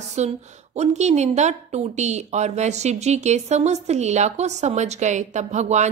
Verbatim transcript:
सुन उनकी निंदा टूटी और वह शिव जी के समस्त लीला को समझ गए। तब भगवान